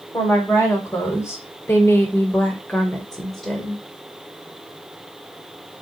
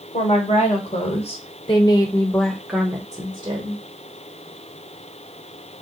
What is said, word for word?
For my bridal clothes they made me black garments instead.